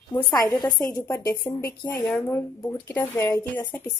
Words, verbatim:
মোৰ সাইডত আছে এইজোপা ডেফিন বেকিয়া ইয়াৰ মোৰ বহুত কিটা ভেৰাইটিজ আছে